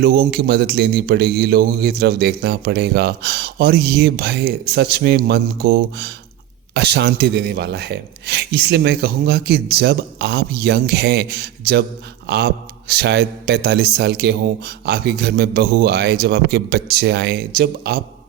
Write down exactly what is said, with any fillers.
लोगों की मदद लेनी पड़ेगी, लोगों की तरफ देखना पड़ेगा। और ये भय सच में मन को अशांति देने वाला है। इसलिए मैं कहूँगा कि जब आप यंग हैं, जब आप शायद पैंतालीस साल के हों, आपके घर में बहू आए, जब आपके बच्चे आए, जब आप